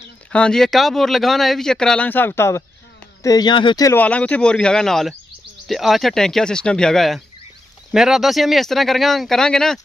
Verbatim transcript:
हाँ जी एक आ बोर लगा ना, ये भी चेक करा लांगे हिसाब किताब तो या फिर उत्थे लवा लांगे, उत्थे बोर भी हैगा नाल ते आ इत्थे टैंकी दा सिस्टम भी हैगा है। मेरा इरादा सी हम इस तरह करांगे करांगे ना